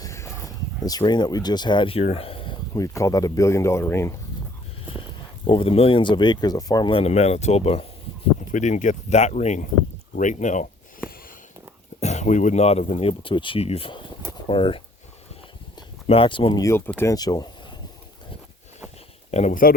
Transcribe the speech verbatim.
This rain that we just had here, we'd call that a billion dollar rain. Over the millions of acres of farmland in Manitoba, if we didn't get that rain right now, we would not have been able to achieve our maximum yield potential. And without